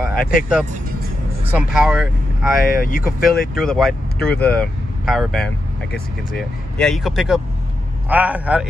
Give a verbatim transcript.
I picked up some power. I uh, you could feel it through the white through the power band. I guess you can see it. Yeah, you could pick up. Ah,